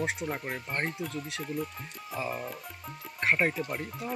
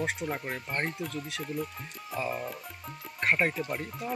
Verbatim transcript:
নষ্ট না করে বাড়িতে যদি সেগুলো খাটাইতে পারি তাহলে